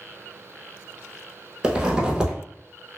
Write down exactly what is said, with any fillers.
(no speech)